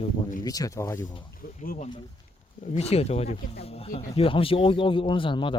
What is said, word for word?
여기 보면 위치가 좋아가지고. 뭐, 뭐 봤나요? 위치가 좋아가지고. 이거 한 번씩 오기, 오기 오는 사람마다